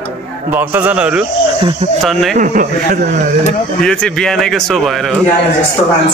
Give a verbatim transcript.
भक्तजनहरू छन् नै यो चाहिँ बिहानैको सो भएर हो।